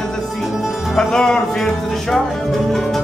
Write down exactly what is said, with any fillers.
Adoro ver-te deixar.